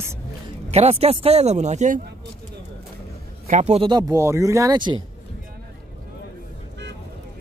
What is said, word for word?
Kraskasi qayerda buni aka? Kapotida bor, yurganichi?